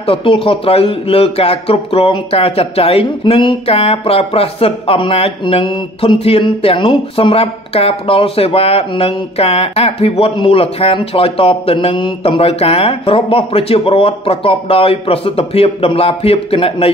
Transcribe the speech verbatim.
ต่อตัวขอตรายเลือกการกรุบกรองการจัดใจหนึ่งการปราบปราศอำนาจหนึ่งทนเทียนแต่งนู้สำหรับการดอลเซวาหนึ่งการอภิวัตมูลฐานชลอยตอบแต่หนึ่งตำรายการรบบประชีพรถประกอบโดยประสิทธิภาพดำลาเพียบกันใน